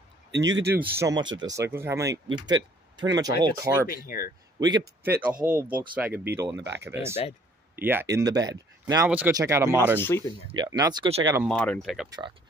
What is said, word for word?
And you could do so much of this. Like, look how many... We fit pretty much a I whole car... in here. We could fit a whole Volkswagen Beetle in the back of this. In the bed. Yeah, in the bed. Now let's go check out a we modern... sleep in here. Yeah, now let's go check out a modern pickup truck.